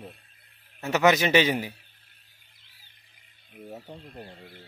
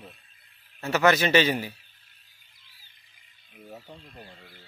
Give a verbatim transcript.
ఎంత పర్సెంటేజ్ ఉంది? ఎంత ఉంటుంది మరి?